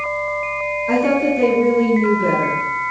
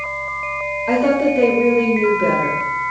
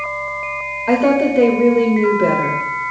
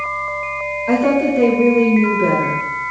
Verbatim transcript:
I thought that they really knew better.